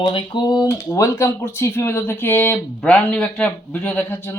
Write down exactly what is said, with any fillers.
আসসালামু আলাইকুম, ওয়েলকাম করছি ফিমেদো থেকে ব্র্যান্ড নিউ একটা ভিডিও দেখার জন্য।